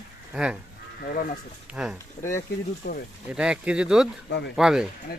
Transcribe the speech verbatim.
হ্যাঁ হ্যাঁ এটা এক কেজি দুধ পাবে, এটা এক কেজি দুধ পাবে পাবে।